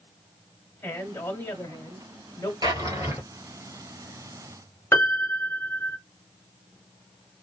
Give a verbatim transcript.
And on the other hand, nope.